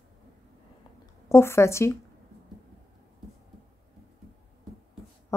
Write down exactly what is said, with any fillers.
قفتي